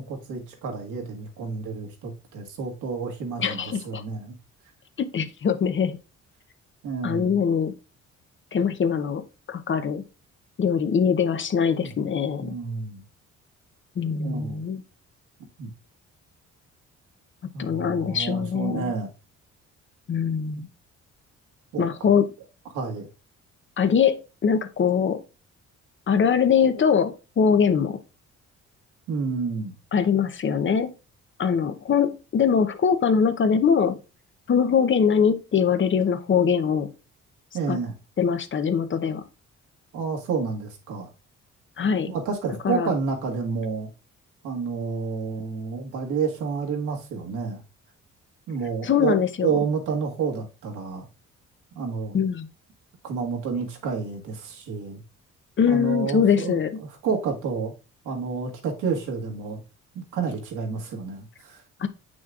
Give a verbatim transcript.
骨一から家で煮込んでる人って相当暇なんですよね。ですよね。うあんなん。に手間暇のかかる料理、家ではしないですうね。ん。うでも、ん。ああとなんでしょのうそうね。ね。うん。まあ、こう、はい。ありえ、なんかこう、あるあるで言うと方言もうん。ありますよね。あの、ほん、でも福岡の中でも、その方言何って言われるような方言を使っええ。てました、地元では。ああ、そうなんですか。はい。まあ確かにだか福岡のら、中でも、あのーバリエーションありますよね。もそうなんでう、すお、大よ。牟田の方だったら、あの、うん。熊本に近いですし、あうん、その、うでふ、す。福岡と、あの、北九州でもかなり違いますよね。